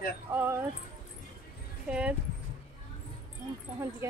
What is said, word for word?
और फिर हम पहुंच गए